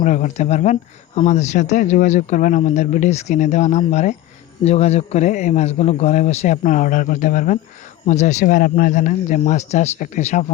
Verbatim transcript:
সংগ্রহ করতে পারবেন। আমাদের সাথে যোগাযোগ করবেন আমাদের ভিডিও স্ক্রিনে দেওয়া নাম্বারে যোগাযোগ করে এই মাছগুলো ঘরে বসে আপনারা অর্ডার করতে পারবেন। মুজাহিদ ভাই, আপনারা জানেন যে মাছ চাষ একটি সাফল্য